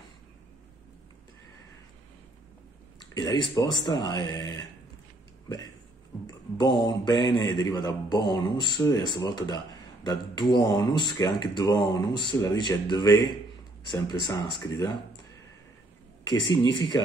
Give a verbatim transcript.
E la risposta è, beh, bon, bene deriva da bonus, e a sua volta da, da duonus, che è anche duonus, la radice è dve, sempre sanscrita, che significa